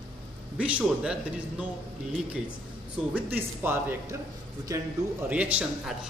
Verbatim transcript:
Be sure that there is no leakage. So with this spark reactor, we can do a reaction at